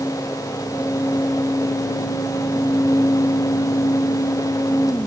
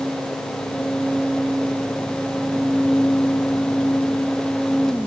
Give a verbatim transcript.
(no speech)